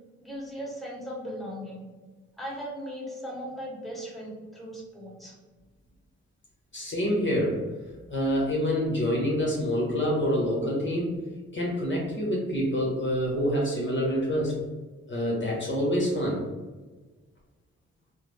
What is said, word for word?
gives you a sense of belonging. I have made some of my best friends through sports. Same here. Uh, even joining a small club or a local team can connect you with people uh, who have similar interests. Uh, that's always fun.